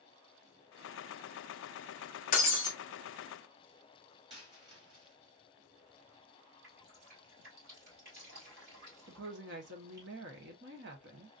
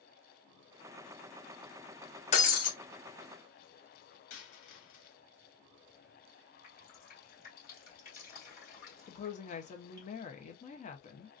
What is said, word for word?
Supposing I suddenly marry, it might happen.